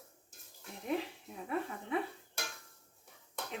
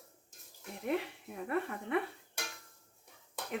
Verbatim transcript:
ಇದೆ. ಇವಾಗ ಅದನ್ನು